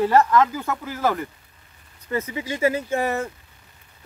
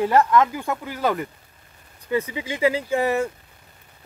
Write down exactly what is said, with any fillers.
गेल्या आठ दिवसापूर्वीच लावलेत. स्पेसिफिकली त्यांनी